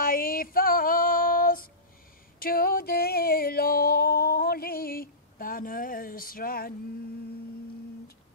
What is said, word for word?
I first to the lonely banner's run.